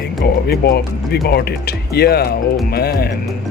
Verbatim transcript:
God, we bought we bought it. Yeah, oh man.